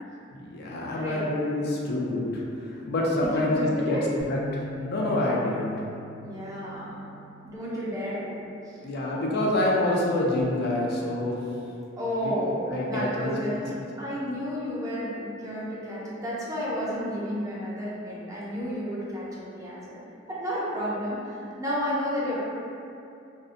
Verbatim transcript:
Yeah, library is too good. But Did you sometimes it just gets go? that. No, no, I didn't. Yeah. Don't you dare. Yeah, because I am also a gym guy, so it, Oh, I that get was it. distracted. I knew you were going to catch up. That's why I wasn't giving you another hint. I knew you would catch up me as well. But not a problem. Now I know that you're